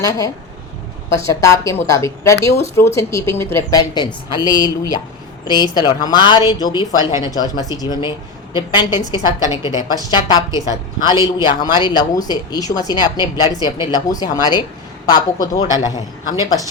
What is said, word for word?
है पश्चाताप के मुताबिक। Produce fruits in keeping with repentance, hallelujah, praise the Lord. हमारे जो भी फल है ना चर्च मसीह जीवन में रिपेंटेंस के साथ कनेक्टेड है, पश्चाताप के साथ, हालेलुया। हमारे लहू से, यीशु मसीह ने अपने ब्लड से, अपने लहू से हमारे पापों को धो डाला है, हमने पश्चाताप